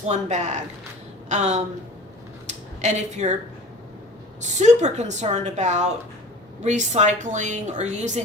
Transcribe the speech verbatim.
one bag. Um, and if you're super concerned about recycling or using